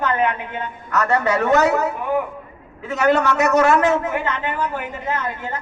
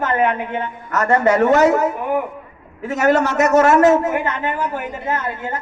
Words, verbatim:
ඵලයන් කියලා. ආ දැන් බැලුවයි. ඔව්. ඉතින් ඇවිල්ලා මගේ කරන්නේ. ඔය දන්නේ මම කොහෙන්ද කියලා.